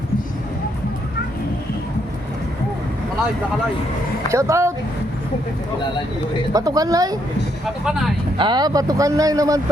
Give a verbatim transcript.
Nakalay, nakalay. Shout out! Patukan Lay? Patukan Lay. Ah, Patukan Lay naman.